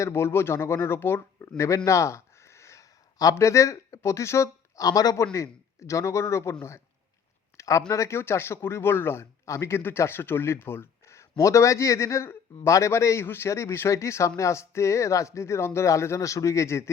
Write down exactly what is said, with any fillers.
বলবো জনগণের ওপর নেবেন না, আপনাদের প্রতিশোধ আমার ওপর নিন, জনগণের ওপর নয়। আপনারা কেউ চারশো কুড়ি ভোল্ট নয়, আমি কিন্তু চারশো চল্লিশ ভোল্ট। মমতা ব্যানার্জি এদিনের বারে বারে এই হুঁশিয়ারি বিষয়টি সামনে আসতে রাজনীতির অন্দরে আলোচনা শুরু গিয়েছে।